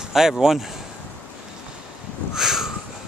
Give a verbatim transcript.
Hi everyone.